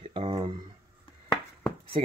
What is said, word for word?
Um,